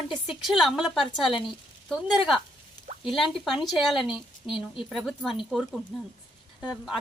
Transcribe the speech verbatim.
ఇలాంటి శిక్షలు అమలుపరచాలని, తొందరగా ఇలాంటి పని చేయాలని నేను ఈ ప్రభుత్వాన్ని కోరుకుంటున్నాను.